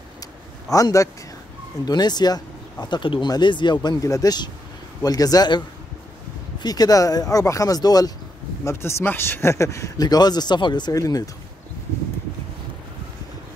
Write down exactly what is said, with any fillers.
عندك اندونيسيا اعتقد وماليزيا وبنجلاديش والجزائر، في كده اربع خمس دول ما بتسمحش لجواز السفر الاسرائيلي انه يدخل.